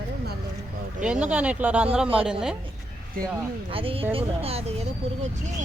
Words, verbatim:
ఎందుకని ఇట్లా రంధ్రం పడింది? అది ఏదో పురుగు వచ్చి